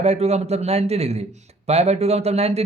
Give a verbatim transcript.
by two का मतलब ninety degree, pi by two का मतलब नाइन्टी